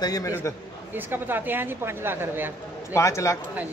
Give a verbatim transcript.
मेरे इस, इसका बताते हैं जी पाँच लाख रुपया। पाँच लाख हाँ जी।